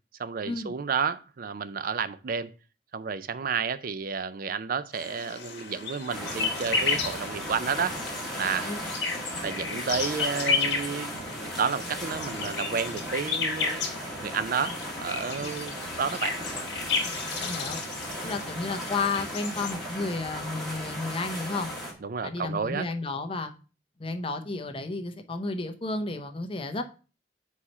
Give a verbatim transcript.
Xong rồi Ừm. xuống đó là mình ở lại một đêm, xong rồi sáng mai á thì, ờ, người anh đó sẽ, ơ, dẫn với mình đi chơi với hội đồng nghiệp của anh đó đó, là Ừm. là dẫn tới, ơ đó là một cách nó mình, à, làm quen được với người anh đó ở đó đó bạn. Mình hiểu. Tức là, kiểu như là, qua quen qua một cái người, ờ, người người người anh, đúng không? Đúng rồi, Bạn đi cầu làm với nối người á. anh đó và người anh đó thì ở đấy thì sẽ có người địa phương để mà có thể là dắt